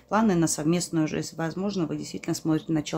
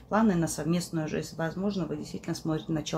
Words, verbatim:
планы на совместную жизнь. Возможно, вы действительно смотрите на человека.